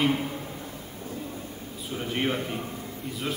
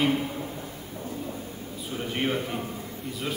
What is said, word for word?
surađivati, izvršiti